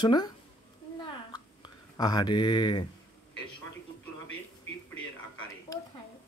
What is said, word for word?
না না আহারে এর সঠিক উত্তর হবে পিঁপড়ের আকারে কোথায়